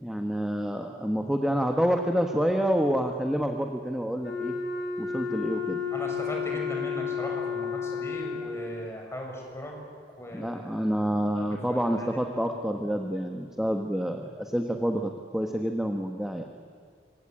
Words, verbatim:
يعني المفروض يعني هدور كده شويه وهكلمك برضو تاني واقول لك ايه وصلت لايه وكده. انا استفدت جدا منك صراحه في المحادثه دي وحابب اشكرك و... لا انا طبعا استفدت اكتر بجد يعني بسبب اسئلتك برضو كانت كويسه جدا وموجهه يعني.